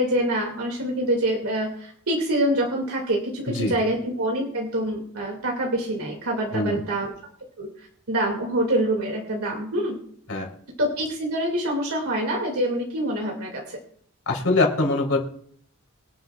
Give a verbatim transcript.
যে না, অনেক সময় কিন্তু যে আ পিক সিজন যখন থাকে কিছু, কিছু জি। জায়গায় কিন্তু অনেক একদম আ টাকা বেশি নেয়। হুম। খাবার-দাবারের দাম, সবকিছুর দাম, হোটেল রুমের একটা দাম, হুম? হ্যাঁ। তো পিক সিজন এ কি সমস্যা হয় না? যে মানে কি মনে হয় আপনার কাছে? আসলে আপনার মনে করেন